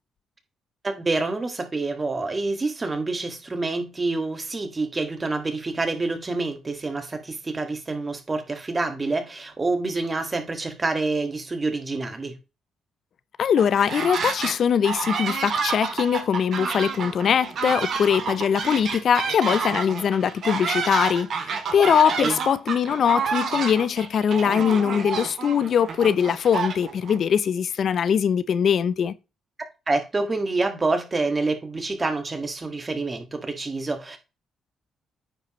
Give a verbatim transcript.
Davvero, non lo sapevo. E esistono invece strumenti o siti che aiutano a verificare velocemente se una statistica vista in uno sport è affidabile? O bisogna sempre cercare gli studi originali? Allora, in realtà ci sono dei siti di fact-checking come bufale punto net oppure Pagella Politica che a volte analizzano dati pubblicitari, però per Ok. spot meno noti conviene cercare online il nome dello studio oppure della fonte per vedere se esistono analisi indipendenti. Perfetto, quindi a volte nelle pubblicità non c'è nessun riferimento preciso.